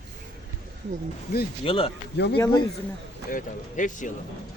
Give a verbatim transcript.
Ne? Yalı. Yalı, yalı üzümü. Evet abi. Hepsi yalı.